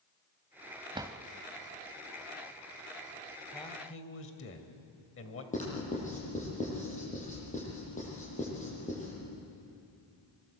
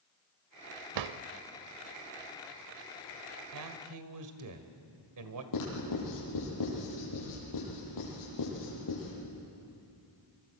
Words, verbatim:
Half King was dead, and what